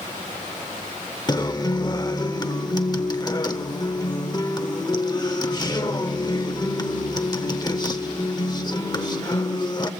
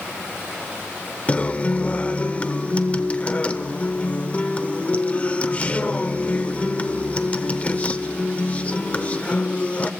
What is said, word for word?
(no speech)